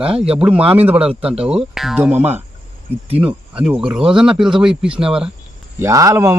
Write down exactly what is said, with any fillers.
ఎప్పుడు మా మీద పడరుతుంటావు ఇద్దో మామ ఇది తిను అని ఒక రోజన్నా పిలిచిపోయి ఇప్పించినవారా యాల మామ